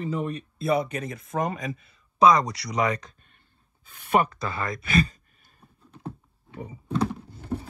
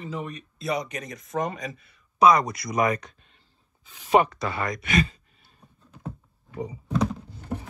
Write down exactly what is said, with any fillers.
You know y'all getting it from, and buy what you like. Fuck the hype. Boom.